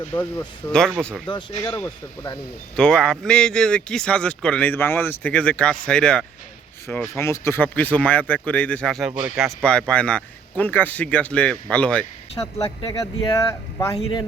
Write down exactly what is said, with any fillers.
দশ বছর দশ বছর দশ এগারো বছর রানিং। তো আপনি এই যে কি সাজেস্ট করেন এই যে বাংলাদেশ থেকে যে কাজ ছাইরা সমস্ত সবকিছু মায়া ত্যাগ করে এই দেশে আসার পরে কাজ পায় পায় না, কোন কাজ শিখে আসলে ভালো হয়? সাত লাখ টাকা দিয়া বাহিরে